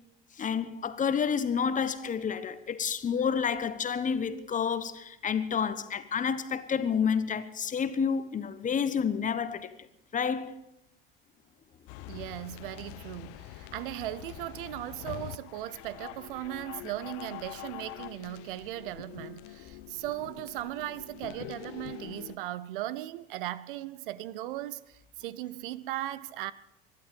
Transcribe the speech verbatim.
And a career is not a straight ladder, it's more like a journey with curves and turns and unexpected moments that shape you in a ways you never predicted, right? Yes, very true. And a healthy routine also supports better performance, learning, and decision making in our career development. So, to summarize, the career development is about learning, adapting, setting goals, seeking feedbacks, and